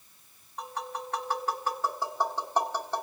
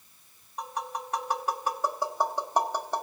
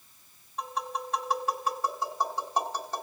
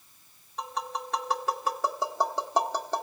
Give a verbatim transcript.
(no speech)